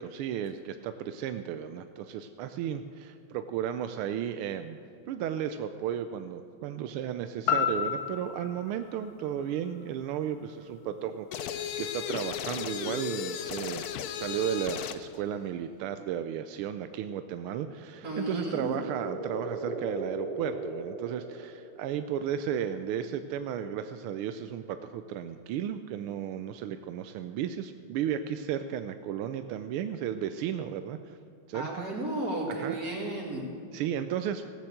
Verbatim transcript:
Sí, el que está presente, ¿verdad? Entonces, así procuramos ahí eh, pues darle su apoyo cuando, cuando sea necesario, ¿verdad? Pero al momento todo bien, el novio pues es un patojo que está trabajando igual, eh, salió de la escuela militar de aviación aquí en Guatemala, entonces trabaja, trabaja cerca del aeropuerto, ¿verdad? Entonces, ahí por ese, de ese tema, gracias a Dios, es un patojo tranquilo, que no, no se le conocen vicios. Vive aquí cerca en la colonia también, o sea, es vecino, ¿verdad? Cerca. Ah, bueno, qué Ajá. bien. Sí, entonces